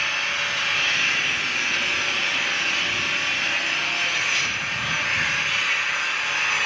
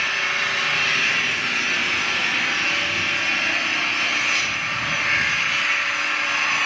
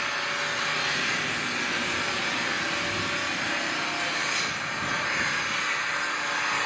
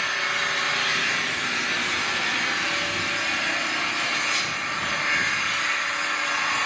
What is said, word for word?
(no speech)